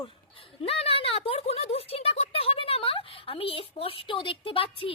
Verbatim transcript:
না না না, তোর কোনো দুশ্চিন্তা করতে হবে না মা, আমি স্পষ্ট দেখতে পাচ্ছি